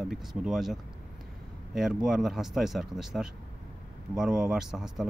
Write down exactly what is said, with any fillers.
bir kısmı doğacak. Eğer bu arılar hastaysa arkadaşlar, varroa varsa, hastalık